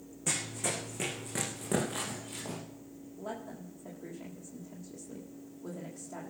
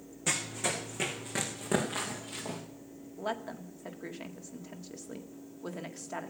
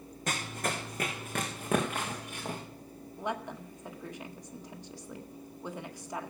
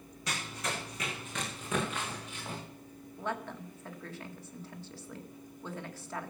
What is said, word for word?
Let them, said Grushenka sententiously, with an ecstatic